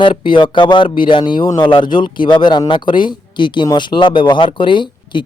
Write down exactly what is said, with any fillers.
প্রিয় খাবার বিরিয়ানি ও নলার ঝোল কিভাবে রান্না করি, কি কি মশলা ব্যবহার করি, কি